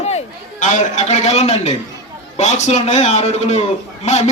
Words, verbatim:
అక్కడికి వెళ్ళండి, బాక్సులు ఉన్నాయి ఆరు అడుగులు.